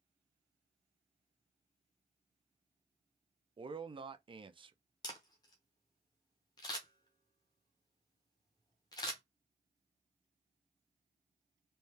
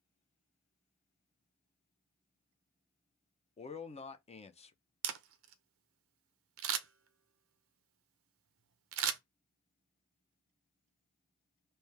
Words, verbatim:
Oil not answer.